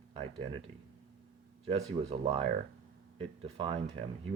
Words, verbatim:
identity. Jesse was a liar. It defined him. He